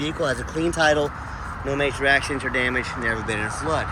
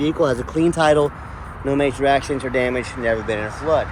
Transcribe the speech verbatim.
Vehicle has a clean title, no major accidents or damage, never been in a flood.